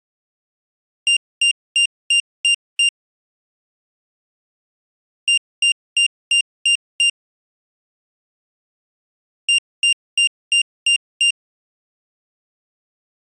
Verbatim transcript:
(no speech)